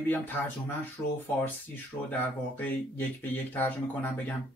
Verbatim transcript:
بیام ترجمهش رو فارسیش رو در واقع یک به یک ترجمه کنم بگم